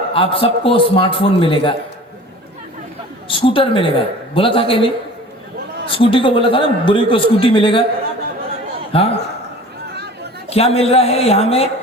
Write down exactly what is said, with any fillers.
आप सबको स्मार्टफोन मिलेगा, स्कूटर मिलेगा, बोला था कि नहीं? स्कूटी को बोला था ना, बुरी को स्कूटी मिलेगा। हाँ, क्या मिल रहा है यहाँ में?